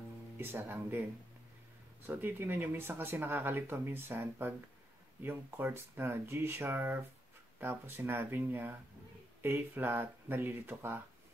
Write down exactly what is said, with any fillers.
isa lang din. So, titingnan nyo, minsan kasi nakakalito minsan pag yung chords na G sharp, tapos sinabi niya A flat, nalilito ka.